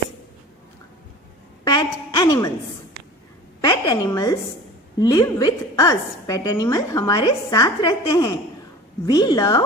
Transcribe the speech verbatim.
Pet animals. Pet animals live with us. Pet animal हमारे साथ रहते हैं. We love